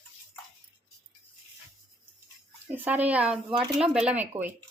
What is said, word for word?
ఈసారి వాటిలో బెల్లం ఎక్కువ.